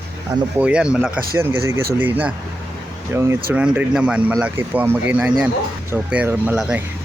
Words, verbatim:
ano po yan, malakas yan kasi gasolina. Yung H one hundred naman malaki po ang makina niyan, super malaki.